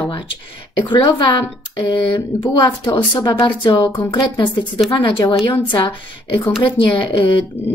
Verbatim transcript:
działać. Królowa Buław to osoba bardzo konkretna, zdecydowana, działająca, konkretnie